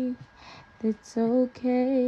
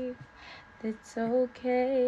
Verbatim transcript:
It's okay.